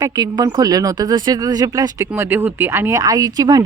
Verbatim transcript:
Packing पण खोललं नव्हतं, जसे जसे प्लॅस्टिकमध्ये होती. आणि आईची भांडी